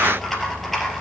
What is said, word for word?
(no speech)